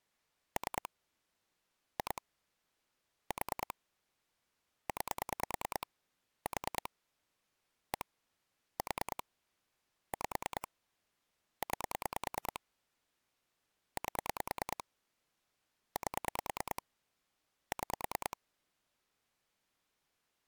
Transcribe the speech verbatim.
(no speech)